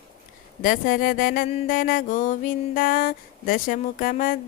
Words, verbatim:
Dasarathanandana Govinda దశముఖ